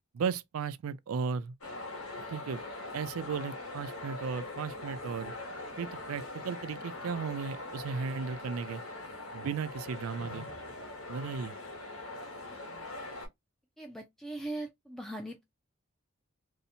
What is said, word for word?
बस पाँच मिनट और, ठीक है, ऐसे बोलें पाँच मिनट और, पाँच मिनट और, नहीं तो प्रैक्टिकल तरीके क्या होंगे उसे हैंडल करने के, बिना किसी ड्रामा के? बताइए। देखिए बच्चे हैं तो बहाने